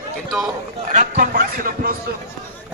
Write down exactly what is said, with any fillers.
কিন্তু এতক্ষণ পারছিল প্রস্তুত